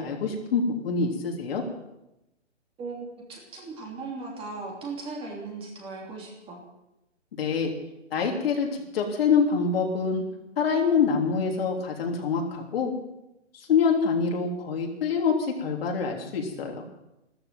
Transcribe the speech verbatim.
알고 싶은 부분이 있으세요? 오, 측정 방법마다 어떤 차이가 있는지 더 알고 싶어. 네, 나이테를 직접 세는 방법은 살아있는 나무에서 가장 정확하고 수년 단위로 거의 틀림없이 결과를 알 수 있어요.